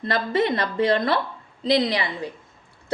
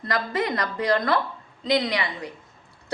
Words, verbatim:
नब्बे, नब्बे और नौ निन्यानवे।